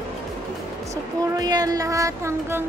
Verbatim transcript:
So, puro yan lahat hanggang